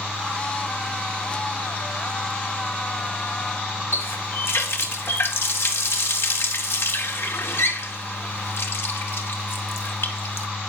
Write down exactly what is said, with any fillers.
(no speech)